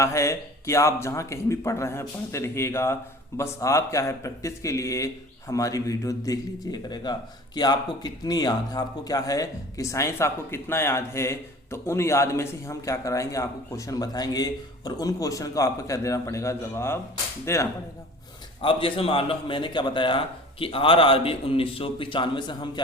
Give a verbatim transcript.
है कि आप जहाँ कहीं भी पढ़ रहे हैं पढ़ते रहिएगा, बस आप क्या है प्रैक्टिस के लिए हमारी वीडियो देख लीजिए करेगा कि आपको कितनी याद है, आपको क्या है कि साइंस आपको कितना याद है। तो उन याद में से हम क्या कराएंगे, आपको क्वेश्चन बताएंगे और उन क्वेश्चन को आपको क्या देना पड़ेगा, जवाब देना पड़ेगा। अब जैसे मान लो मैंने क्या बताया कि आर आर बी उन्नीस सौ पचानवे से हम क्या